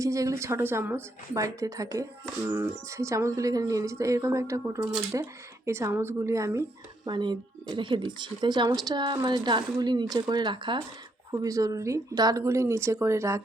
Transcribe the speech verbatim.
যেগুলি ছোটো চামচ বাড়িতে থাকে সেই চামচগুলি এখানে নিয়ে নিচ্ছি। তো এরকম একটা কৌটোর মধ্যে এই চামচগুলি আমি মানে রেখে দিচ্ছি। তো এই চামচটা মানে ডাঁটগুলি নিচে করে রাখা খুবই জরুরি। ডাঁটগুলি নিচে করে রাখ